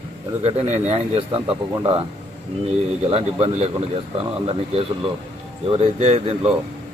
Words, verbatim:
ఎందుకంటే నేను న్యాయం చేస్తాను, తప్పకుండా మీకు ఎలాంటి ఇబ్బంది లేకుండా చేస్తాను. అందరినీ కేసుల్లో ఎవరైతే దీంట్లో